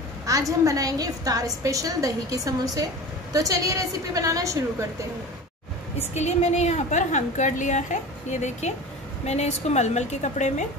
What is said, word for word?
आज हम बनाएंगे इफ्तार स्पेशल दही के समोसे। तो चलिए रेसिपी बनाना शुरू करते हैं। इसके लिए मैंने यहाँ पर हंग कर्ड लिया है। ये देखिए, मैंने इसको मलमल के कपड़े में